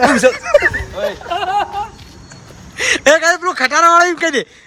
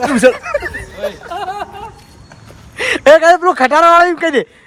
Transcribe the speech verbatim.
એ કઈ પેલું ખટારા વાળા એમ કહી દે